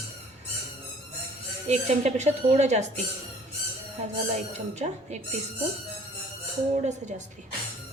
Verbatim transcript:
एक चमच्यापेक्षा थोडं जास्ती, हा झाला एक चमचा, एक टीस्पून थोडंसं जास्ती.